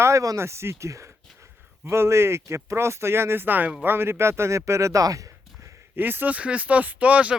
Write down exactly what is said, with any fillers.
Ай вона сіки велике. Просто я не знаю, вам, ребята, не передай. Ісус Христос теж